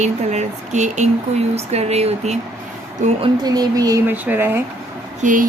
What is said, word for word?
इन colours के ink को use कर रही होती हैं, तो उनके लिए भी यही मशवरा है कि